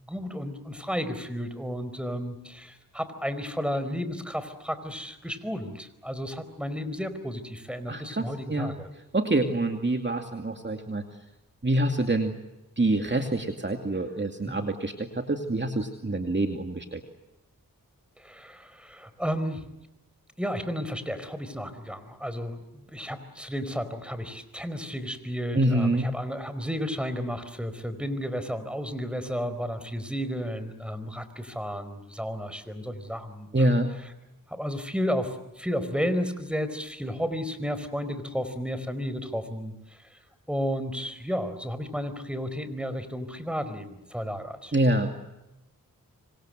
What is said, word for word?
gut und und frei gefühlt und, ähm, habe eigentlich voller Lebenskraft praktisch gesprudelt. Also, es hat mein Leben sehr positiv verändert Ach bis zum krass, heutigen ja. Tage. Okay, und wie war's dann auch, sage ich mal wie hast du denn die restliche Zeit, die du jetzt in Arbeit gesteckt hattest wie hast du's in dein Leben umgesteckt? Ähm, ja, ich bin dann verstärkt Hobbys nachgegangen. Also, ich habe zu dem Zeitpunkt habe ich Tennis viel gespielt, ähm, ich habe Mhm. ange habe 'n Segelschein gemacht für für Binnengewässer und Außengewässer, war dann viel segeln, ähm, Rad gefahren, Sauna, Schwimmen, solche Sachen. Ähm, Ja. habe also viel auf viel auf Wellness gesetzt, viel Hobbys, mehr Freunde getroffen, mehr Familie getroffen. Und ja, so habe ich meine Prioritäten mehr Richtung Privatleben verlagert. Ja.